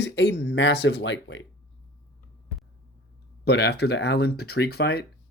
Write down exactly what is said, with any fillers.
a massive lightweight. But after the Alan Patrick fight,